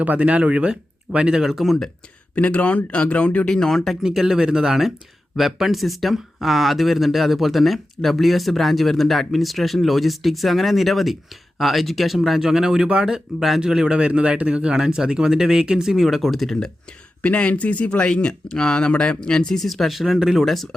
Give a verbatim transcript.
പതിനാല് ഒഴിവ് വനിതകൾക്കുമുണ്ട്. പിന്നെ ഗ്രൗണ്ട് ഗ്രൗണ്ട് ഡ്യൂട്ടി നോൺ ടെക്നിക്കലിൽ വരുന്നതാണ് വെപ്പൺ സിസ്റ്റം, അത് വരുന്നുണ്ട്. അതുപോലെ തന്നെ ഡബ്ല്യു എസ് ബ്രാഞ്ച് വരുന്നുണ്ട്, അഡ്മിനിസ്ട്രേഷൻ, ലോജിസ്റ്റിക്സ്, അങ്ങനെ നിരവധി എഡ്യൂക്കേഷൻ ബ്രാഞ്ചും അങ്ങനെ ഒരുപാട് ബ്രാഞ്ചുകൾ ഇവിടെ വരുന്നതായിട്ട് നിങ്ങൾക്ക് കാണാൻ സാധിക്കും. അതിൻ്റെ വേക്കൻസിയും ഇവിടെ കൊടുത്തിട്ടുണ്ട്. പിന്നെ എൻ സി സി ഫ്ലൈയിങ്, നമ്മുടെ എൻ സി സി സ്പെഷ്യൽ എൻട്രിയിലൂടെ